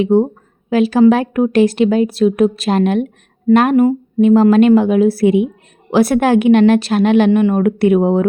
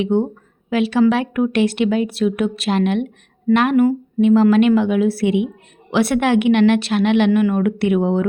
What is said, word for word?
ಎಲ್ಲರಿಗೂ welcome back to tasty bites YouTube channel. ನಾನು ನಿಮ್ಮ ಮನೆ ಮಗಳು ಸಿರಿ. ಹೊಸದಾಗಿ ನನ್ನ ಚಾನಲನ್ನು ನೋಡುತ್ತಿರುವವರು